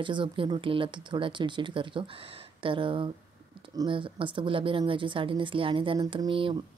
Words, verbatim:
झोप घेऊन उठलेला तो थोडा चिडचिड करतो. तर मस्त गुलाबी रंगाची साडी नेसली आणि त्यानंतर मी